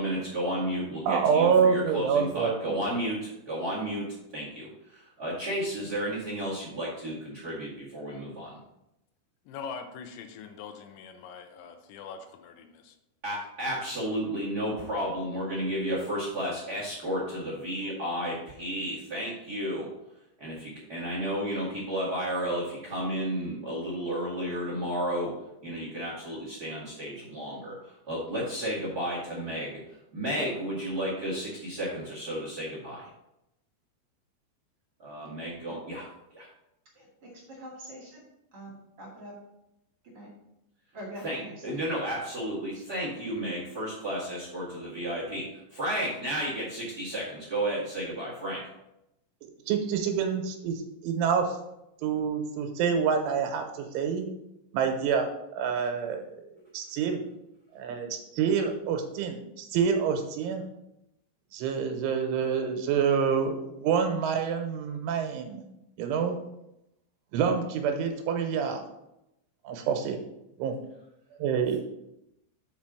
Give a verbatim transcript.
Minutes, go on mute. We'll get to you for your Okay, closing okay, thought. Go okay. on mute. Go on mute. Thank you. Uh, Chase, is there anything else you'd like to contribute before we move on? No, I appreciate you indulging me in my uh, theological nerdiness. A- absolutely no problem. We're going to give you a first-class escort to the V I P. Thank you. And if you and I know you know people have I R L. If you come in a little earlier tomorrow, you know you can absolutely stay on stage longer. Uh, let's say goodbye to Meg. Meg, would you like uh, sixty seconds or so to say goodbye? Uh, Meg, go. Yeah, yeah. Thanks for the conversation. Um, wrap it up. Good night. Or good Thank. Night. No, no, absolutely. Thank you, Meg. First class escort to the V I P. Frank, now you get sixty seconds. Go ahead, say goodbye, Frank. sixty seconds is enough to to say what I have to say, my dear uh, Steve. Uh, Steve Austin, Steve Austin, the the the, the one million mine, you know, l'homme qui valait trois milliards en français. Bon, et